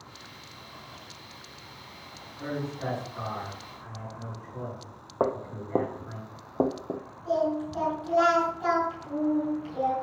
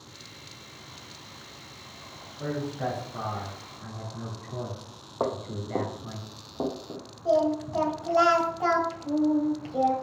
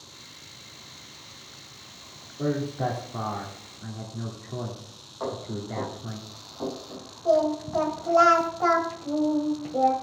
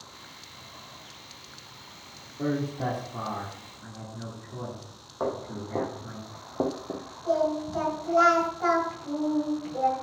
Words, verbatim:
Furthest thus far, I had no choice to choose that place.